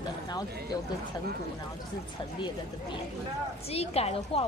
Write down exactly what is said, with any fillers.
的，然后有个层骨，然后就是陈列在这边。基改的话，